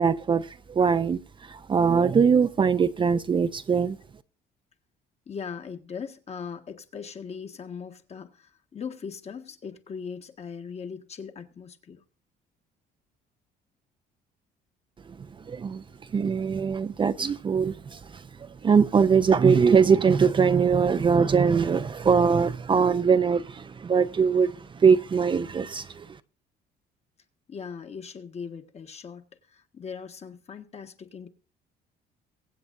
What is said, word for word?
that for wine. Uh, do you find it translates well? Yeah, it does. Uh, especially some of the loofy stuffs, it creates a really chill atmosphere. Okay, that's cool. I'm always a bit hesitant to try newer uh, genre for on vinyl, but you would pique my interest. Yeah, you should give it a shot. There are some fantastic